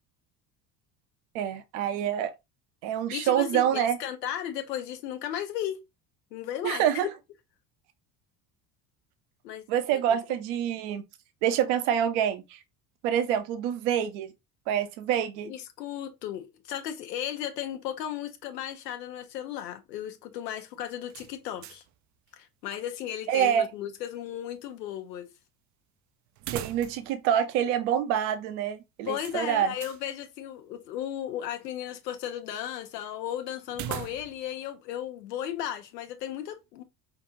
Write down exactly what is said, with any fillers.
É, aí é, é um E tipo assim, showzão, eles né? cantaram e depois disso nunca mais vi. Não veio mais. Mas Você é gosta de. Deixa eu pensar em alguém. Por exemplo, do Veig. Conhece o Veig? escuto. Só que assim, eles eu tenho pouca música baixada no meu celular. Eu escuto mais por causa do TikTok. Mas assim, ele tem umas É, músicas muito boas. sim, no TikTok ele é bombado, né? Ele é Pois é, estourado. aí eu vejo assim o, o- as meninas postando dança ou dançando com ele, e aí eu, eu vou e baixo. Mas eu tenho muita.